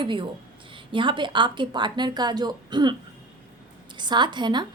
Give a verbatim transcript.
भी हो, यहाँ पे आपके पार्टनर का जो साथ है ना